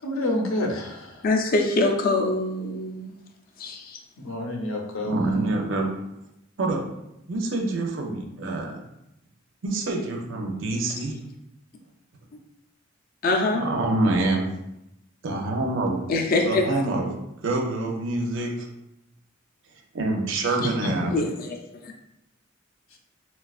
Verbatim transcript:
I'm doing good. That's just Yoko. Morning, Yoko. Morning, Yoko. Hold up. You said you're from uh you said you're from D C? Uh-huh. Oh man. The home of the home of go-go music and Sherman Ave.